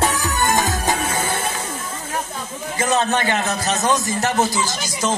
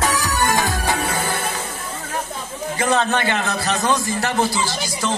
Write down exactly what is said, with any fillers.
Gladna gardat khazon zinda bo Tojikiston.